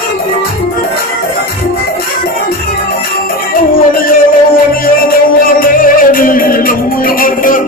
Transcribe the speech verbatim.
أول يا أول يا نور ليلي لو يعدل